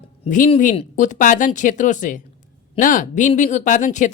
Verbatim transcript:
भिन्न भिन्न उत्पादन क्षेत्रों से ना भिन्न भिन्न उत्पादन क्षेत्र